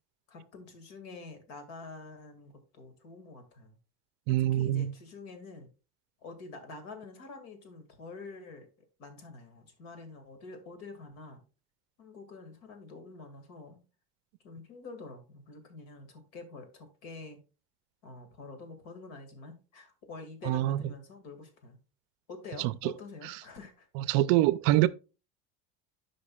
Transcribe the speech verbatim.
가끔 주중에 나가는 것도 좋은 것 같아요. 특히 이제 음, 주중에는 어디 나, 나가면 사람이 좀 덜 많잖아요. 주말에는 어딜, 어딜 가나 한국은 사람이 너무 많아서 좀 힘들더라고요. 그래서 그냥 적게 벌, 적게 어, 벌어도 뭐 버는 건 아니지만 월 이백을 아, 네, 받으면서 놀고 싶어요. 어때요? 그쵸. 저, 어떠세요? 어, 저도 반대로